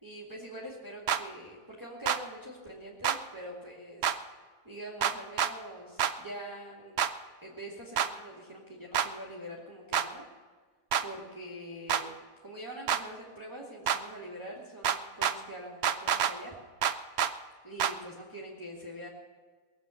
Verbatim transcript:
Y pues igual espero que, porque aún quedan muchos pendientes, pero pues digamos, al menos ya de esta semana nos dijeron que ya no se va a liberar como que nada, porque como ya van a empezar a hacer pruebas y empezamos a liberar, son cosas que a lo mejor pueden fallar y pues no quieren que se vean